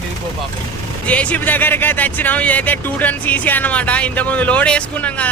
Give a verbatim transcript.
JCB దగ్గరికి అయితే వచ్చినాం. ఇదైతే టూ టన్ సీసీ అన్నమాట. ఇంతకుముందు లోడ్ వేసుకున్నాం కదా.